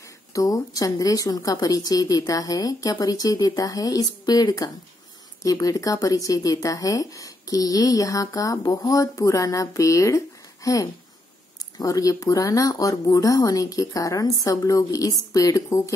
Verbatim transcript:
तो चंद्रेश उनका परिचय देता है। क्या परिचय देता है? इस पेड़ का, ये पेड़ का परिचय देता है कि ये यहाँ का बहुत पुराना पेड़ है और ये पुराना और बूढ़ा होने के कारण सब लोग इस पेड़ को